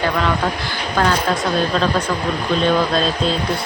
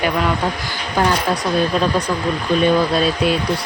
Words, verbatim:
बनवतात. पण आता सगळीकडं कसं गुलगुले वगैरे ते दुस